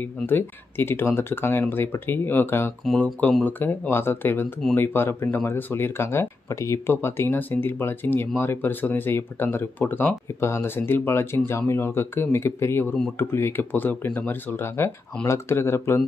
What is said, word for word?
வந்து தீட்டிட்டு வந்துட்டுருக்காங்க என்பதை பற்றி முழுக்க முழுக்க வாதத்தை வந்து முன்வைப்பார் அப்படின்ற மாதிரி தான் சொல்லியிருக்காங்க. பட் இப்போ பார்த்தீங்கன்னா செந்தில் பாலாஜியின் எம்ஆர்ஐ பரிசோதனை செய்யப்பட்ட அந்த ரிப்போர்ட் தான் இப்போ அந்த செந்தில் பாலாஜியின் ஜாமீன் வழக்குக்கு மிகப்பெரிய ஒரு முற்றுப்புள்ளி வைக்க போகுது அப்படின்ற மாதிரி சொல்கிறாங்க. அமலாக்கத்துறை தரப்புலேருந்து